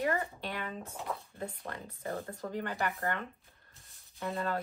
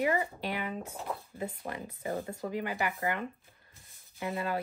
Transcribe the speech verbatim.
here and this one. So this will be my background, and then I'll